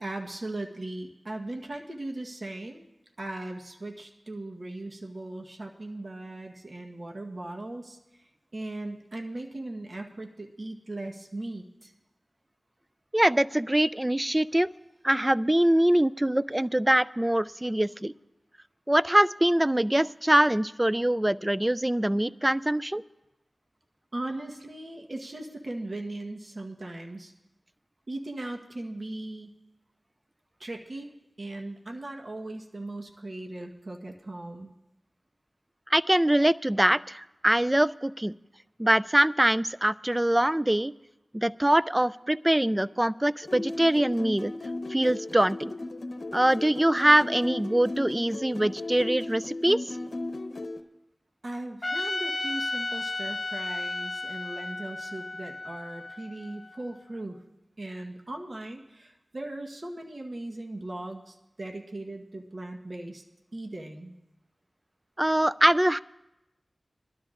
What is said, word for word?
Absolutely. I've been trying to do the same. I've switched to reusable shopping bags and water bottles, and I'm making an effort to eat less meat. Yeah, that's a great initiative. I have been meaning to look into that more seriously. What has been the biggest challenge for you with reducing the meat consumption? Honestly, it's just the convenience sometimes. Eating out can be tricky, and I'm not always the most creative cook at home. I can relate to that. I love cooking, but sometimes after a long day, the thought of preparing a complex vegetarian meal feels daunting. Uh, do you have any go to easy vegetarian recipes? I've found a few simple stir fries and lentil soup that are pretty foolproof. And online, there are so many amazing blogs dedicated to plant based eating. Uh, I will